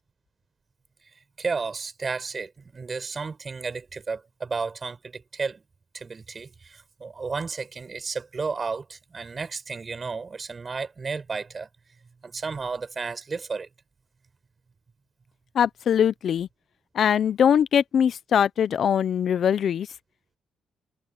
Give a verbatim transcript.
Chaos, that's it. There's something addictive ab- about unpredictability. One second it's a blowout, and next thing you know, it's a ni- nail biter, and somehow the fans live for it. Absolutely. And don't get me started on rivalries.